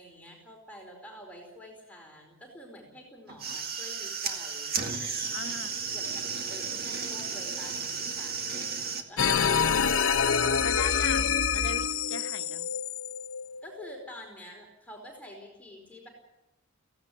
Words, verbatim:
อย่างเงี้ยเข้าไปแล้วก็เอาไว้ช่วยช้างก็คือเหมือนให้คุณหมอช่วยวิจัยเกี่ยวกับเรื่องพวกไวรัสต่างๆแล้วก็ได้ยังแล้วได้วิธีแก้ไขยังก็คือตอนเนี้ยเขาก็ใช้วิธีที่แบบ